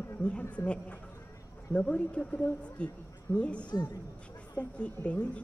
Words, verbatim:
に発目、上り極道付き三重新菊崎紅菊